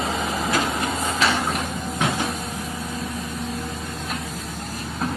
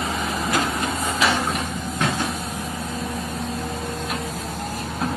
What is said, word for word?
(no speech)